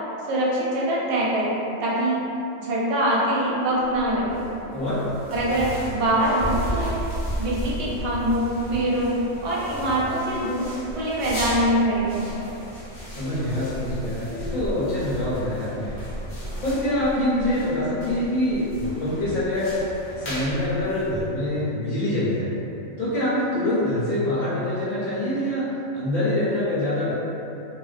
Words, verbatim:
सुरक्षित जगह तय करें ताकि झटका आते ही वक्त ना लगे। और और अगर बाहर हो तो बिजली के खंभों, पेड़ों और इमारतों से दूर खुले मैदान में खड़े हो जाएं। समझ गया समझ गया ये तो अच्छे सुझाव दिए हैं आपने। बस क्या आप ये मुझे बता सकती हैं कि भूकंप के समय समय में अगर घर में बिजली चली जाए तो क्या हमें तुरंत घर से बाहर निकल जाना चाहिए या अंदर ही रहना ज़्यादा बेहतर है?